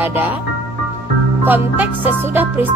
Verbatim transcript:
Ada konteks sesudah peristiwa